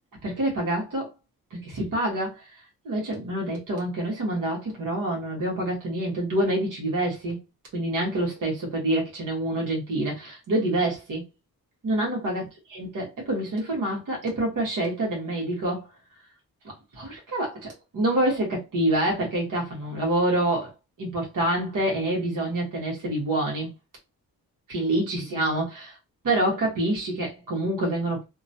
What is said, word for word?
"Perché l'hai pagato?" "Perché si paga." Invece m'hanno detto anche noi siamo andati, però non abbiamo pagato niente, due medici diversi, quindi neanche lo stesso per dire che ce n'è uno gentile, due diversi. Non hanno pagato niente e poi mi sono informata, è proprio a scelta del medico. Ma porca va cioè, non voglio essere cattiva, eh, per carità, fanno un lavoro importante e bisogna tenerseli buoni. Fin lì ci siamo, però capisci che comunque vengono